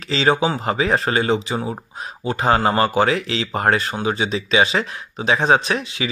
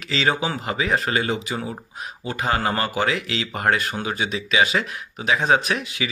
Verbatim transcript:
এইরকম ভাবে আসলে লোকজন ওঠা নামা করে, এই পাহাড়ের সৌন্দর্য দেখতে আসে। তো দেখা যাচ্ছে সিঁড়ি